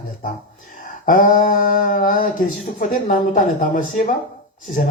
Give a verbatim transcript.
Adama. Ah, ke sisy toko fa tena nanotany Adama sy Eva sy zay